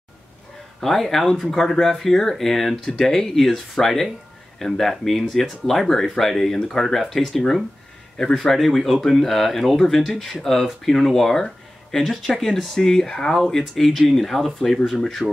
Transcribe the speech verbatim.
Hi, Alan from Cartograph here, and today is Friday, and that means it's Library Friday in the Cartograph Tasting Room. Every Friday we open uh, an older vintage of Pinot Noir and just check in to see how it's aging and how the flavors are maturing.